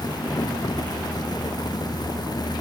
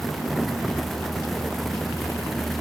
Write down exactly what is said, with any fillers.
(no speech)